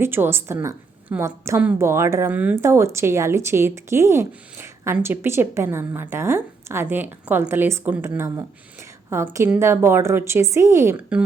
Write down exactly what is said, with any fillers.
ఇది చూస్తున్నా, మొత్తం బార్డర్ అంతా వచ్చేయాలి చేతికి అని చెప్పి చెప్పాను అనమాట. అదే కొలతలు వేసుకుంటున్నాము. కింద బార్డర్ వచ్చేసి